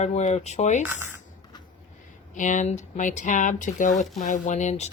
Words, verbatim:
hardware of choice, and my tab to go with my one inch